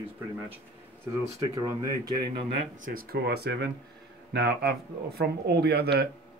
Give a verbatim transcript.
Pretty much. It's a little sticker on there, get in on that. It says Core i seven. Now, I've, from all the other